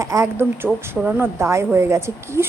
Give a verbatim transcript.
একদম চোখ সরানোর দায় হয়ে গেছে। কি